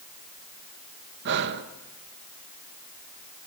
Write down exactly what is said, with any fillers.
(no speech)